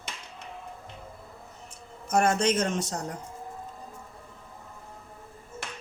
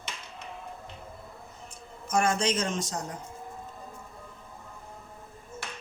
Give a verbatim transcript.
और आधा ही गरम मसाला।